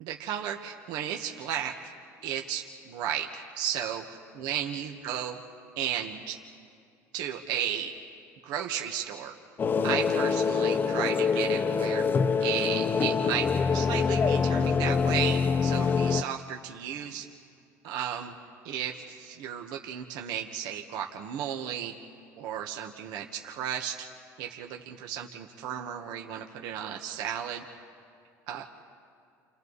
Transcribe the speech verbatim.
The color, when it's black, it's ripe. So when you go and to a grocery store, I personally try to get it where it, it might slightly be turning that way, so it'll be softer to use. Um, if you're looking to make, say, guacamole or something that's crushed, if you're looking for something firmer where you want to put it on a salad, uh,